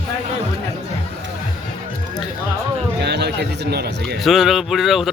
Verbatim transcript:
सुरेन्द्रको बुढी र